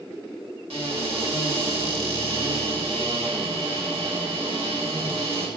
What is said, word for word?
(no speech)